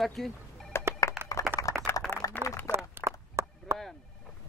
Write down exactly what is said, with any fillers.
Aqui. Anita Brand.